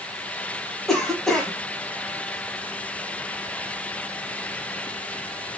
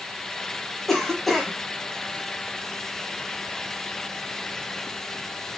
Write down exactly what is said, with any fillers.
(no speech)